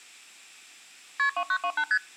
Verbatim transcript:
(no speech)